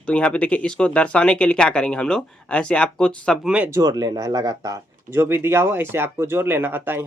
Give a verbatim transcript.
तो यहाँ पे देखिए इसको दर्शाने के लिए क्या करेंगे हम लोग, ऐसे आपको सब में जोड़ लेना है लगातार, जो भी दिया हो ऐसे आपको जोड़ लेना। अतः